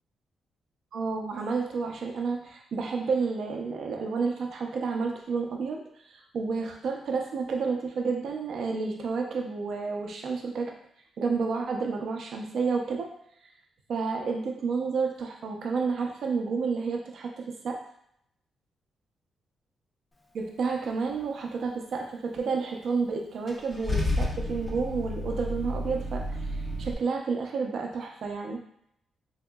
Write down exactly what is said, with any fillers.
آه، وعملته عشان أنا باحب ال ال الألوان الفاتحة وكده، عملته بلون أبيض، واخترت رسمة كده لطيفة جدًا آآ للكواكب و والشمس والكواكب جنب بعض، المجموعة الشمسية وكده، فأدِّت منظر تحفة، وكمان عارفة النجوم اللي هي بتتحط في السقف؟ جِبتها كمان وحطيتها في السقف، فكده الحيطان بقت كواكب والسقف فيه نجوم والأوضة لونها أبيض، فشكلها في الآخر بقى تحفة يعني.